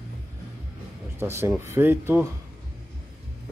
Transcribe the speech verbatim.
Está sendo feito.